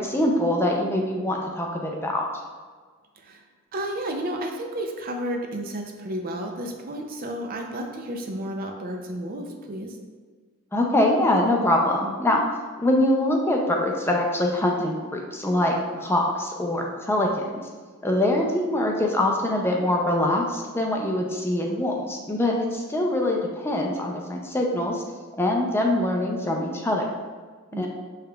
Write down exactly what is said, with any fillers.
Example that you maybe want to talk a bit about. Uh, yeah, you know, I think we've covered insects pretty well at this point, so I'd love to hear some more about birds and wolves, please. Okay, yeah, no problem. Now, when you look at birds that actually hunt in groups, like hawks or pelicans, their teamwork is often a bit more relaxed than what you would see in wolves, but it still really depends on different signals and them learning from each other.